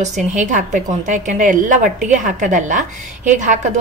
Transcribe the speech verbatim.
ತೋರಿಸ್ತೀನಿ ಹೇಗೆ ಹಾಕಬೇಕು ಅಂತ. ಯಾಕೆಂದರೆ ಎಲ್ಲ ಒಟ್ಟಿಗೆ ಹಾಕೋದಲ್ಲ, ಹೇಗೆ ಹಾಕೋದು